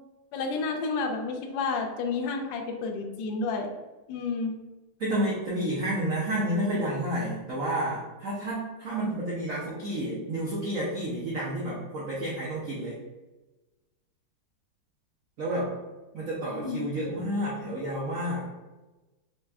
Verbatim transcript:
เป็นอะไรที่น่าทึ่งมากแบบไม่คิดว่าจะมีห้างไทยไปเปิดอยู่จีนด้วยอืมคือทำไมจะมีอีกห้างหนึ่งนะห้างนี้ไม่ค่อยดังเท่าไหร่แต่ว่าถ้าถ้าถ้ามันมันจะมีร้านซุกี้นิวซุกี้ยากินี่ที่ดังที่แบบคนไปเซี่ยงไฮ้ต้องกินเลยแล้วแบบมันจะต่อคิวเยอะมากแถวยาวมาก